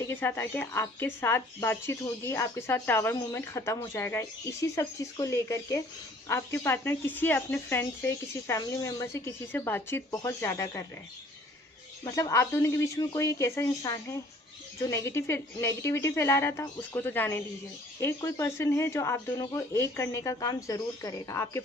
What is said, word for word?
व्यक्ति के साथ आके आपके साथ बातचीत होगी, आपके साथ टावर मूवमेंट ख़त्म हो जाएगा। इसी सब चीज़ को लेकर के आपके पार्टनर किसी अपने फ्रेंड से, किसी फैमिली मेम्बर से, किसी से बातचीत बहुत ज़्यादा कर रहे हैं। मतलब आप दोनों के बीच में कोई एक ऐसा इंसान है जो नेगेटिव नेगेटिविटी फैला रहा था, उसको तो जाने दीजिए। एक कोई पर्सन है जो आप दोनों को एक करने का काम ज़रूर करेगा। आपके